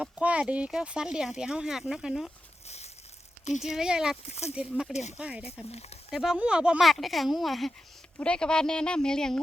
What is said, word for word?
ครอบครัวดีก็สัตว์เลี้ยงที่เฮาหักเนาะค่ะเนาะจริงๆแล้วยายรักคนที่มักเลี้ยงควายได้ค่ะแต่บ่งัวบ่มักได้ค่ะงัวผู้ใดก็ว่าแนะนำให้เลี้ยง